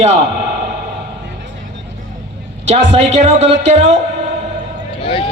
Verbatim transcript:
क्या क्या सही कह रहा हूं गलत कह रहा हूं?